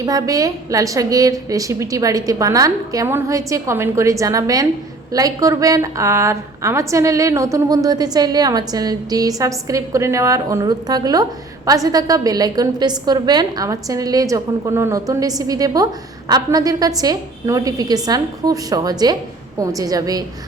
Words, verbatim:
এইভাবে লাল শাকের রেসিপিটি বাড়িতে বানান, কেমন হয়েছে কমেন্ট করে জানাবেন, লাইক করবেন। আর আমার চ্যানেলে নতুন বন্ধু হতে চাইলে আমার চ্যানেলটি সাবস্ক্রাইব করে নেওয়ার অনুরোধ থাকলো। পাশে থাকা বেল আইকন প্রেস করবেন। আমার চ্যানেলে যখন কোনো নতুন রেসিপি দেব আপনাদের কাছে নোটিফিকেশান খুব সহজে পৌঁছে যাবে।